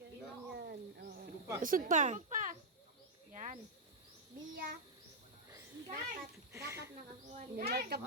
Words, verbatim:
Yan. Oh. Usog pa. Usog pa. Yan. Bia. Dapat, dapat nakakuha.